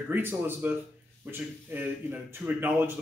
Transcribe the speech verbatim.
greets Elizabeth, which, uh, you know, to acknowledge the